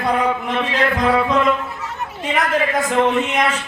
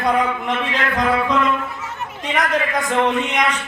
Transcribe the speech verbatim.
ফরক নবীদের ফরক হলো তিনাদের কাছে ওহী আসতো